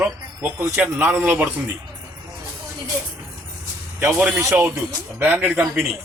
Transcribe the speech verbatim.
ఒక్కొక్క చీర నాలుగు వందలు పడుతుంది. ఎవరు మిస్ అవద్దు, బ్రాండెడ్ కంపెనీ.